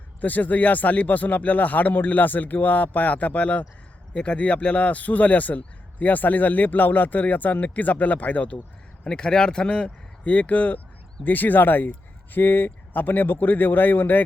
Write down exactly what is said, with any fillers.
तसेच जर या सालीपासून आपल्याला हाड मोडलेलं असेल किंवा पाय हातापायाला एखादी आपल्याला सूज आली असेल तर या सालीचा लेप लावला तर याचा नक्कीच आपल्याला फायदा होतो. आणि खऱ्या अर्थानं हे एक देशी झाड आहे. हे आपण या बकुरी देवराई वनराई